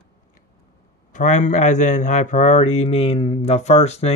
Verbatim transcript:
Prime as in high priority, you mean the first thing